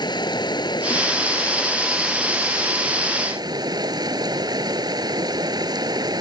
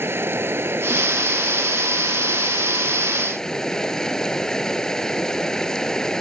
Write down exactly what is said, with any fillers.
(no speech)